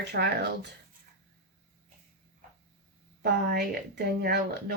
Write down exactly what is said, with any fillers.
Child by Danielle Noel.